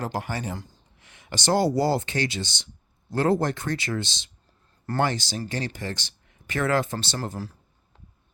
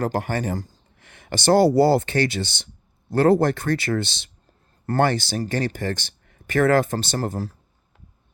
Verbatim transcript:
up behind him. I saw a wall of cages. Little white creatures, mice and guinea pigs, peered out from some of them.